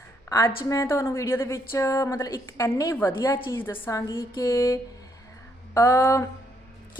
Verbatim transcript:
ਅੱਜ ਮੈਂ ਤੁਹਾਨੂੰ ਵੀਡੀਓ ਦੇ ਵਿੱਚ ਮਤਲਬ ਇੱਕ ਇੰਨੀ ਵਧੀਆ ਚੀਜ਼ ਦੱਸਾਂਗੀ ਕਿ